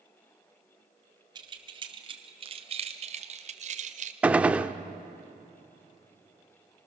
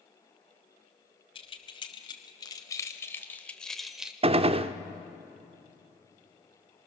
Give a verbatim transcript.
(no speech)